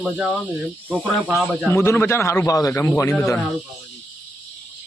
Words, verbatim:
બચાવવાનું એમ છોકરો ભાવ બચાવ મુદુનો બચાવ સારું ભાવ છે ગમ ઘણી બધા સારું ભાવ